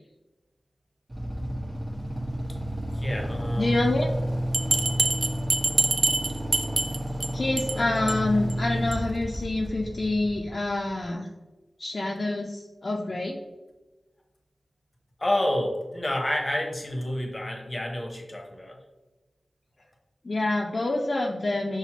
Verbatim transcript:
Yeah. Um, Do you know him? He's um I don't know, have you seen Fifty uh Shadows of Grey? oh no, I I didn't see the movie, but I, yeah, I know what you're talking about. Yeah, both of them